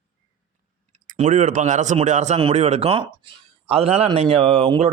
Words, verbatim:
முடிவு எடுப்பாங்க. அரசு முடி அரசாங்கம் முடிவு எடுக்கும். அதனால் நீங்கள் உங்களோட